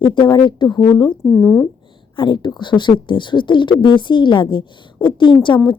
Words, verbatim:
এতে আবার একটু হলুদ, নুন আর একটু সর্ষের তেল, সর্ষের তেল একটু বেশিই লাগে, ওই তিন চামচ